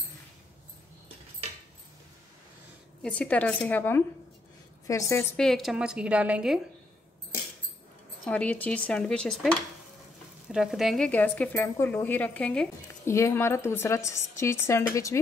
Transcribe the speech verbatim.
इसी तरह से अब हम फिर से इस पर एक चम्मच घी डालेंगे और ये चीज़ सैंडविच इस पर रख देंगे। गैस के फ्लेम को लो ही रखेंगे। ये हमारा दूसरा चीज़ सैंडविच भी